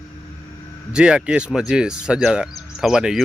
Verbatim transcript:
જે આ કેસમાં જે સજા થવાની